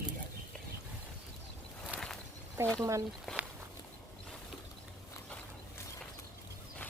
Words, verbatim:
แตงมัน